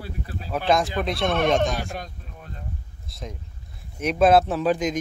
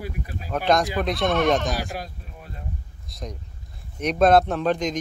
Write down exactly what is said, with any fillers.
कोई दिक्कत नहीं, और ट्रांसपोर्टेशन हो जाता है। ट्रांसपोर्ट हो जाएगा। सही, एक बार आप नंबर दे दीजिए।